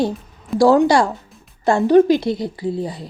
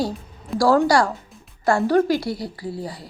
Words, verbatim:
दोन डाव तांदूळ पिठी घेतलेली आहे.